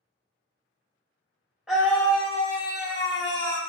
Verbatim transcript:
(no speech)